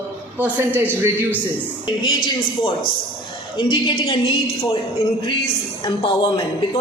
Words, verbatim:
percentage reduces. Engage in sports, indicating a need for increased empowerment because